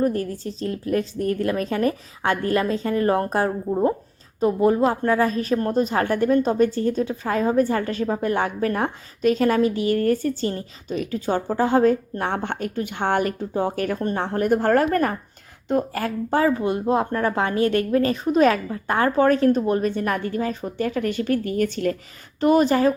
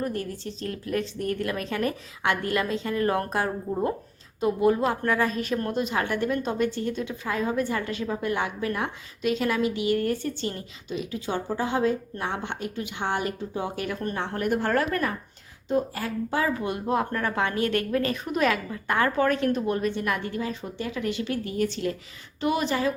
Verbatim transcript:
দিয়ে দিচ্ছি chilli flakes দিয়ে দিলাম এখানে, আর দিলাম এখানে লঙ্কার গুঁড়ো। তো বলবো আপনারা হিসেব মতো ঝালটা দেবেন, তবে যেহেতু এটা ফ্রাই হবে ঝালটা সেভাবে লাগবে না। তো এখানে আমি দিয়ে দিয়েছি চিনি। তো একটু চটপটা হবে না, একটু ঝাল একটু টক এরকম না হলে তো ভালো লাগবে না। তো একবার বলবো আপনারা বানিয়ে দেখবেন, শুধু একবার, তারপরে কিন্তু বলবেন যে না দিদিভাই সত্যি একটা রেসিপি দিয়েছিলে। তো যাই হোক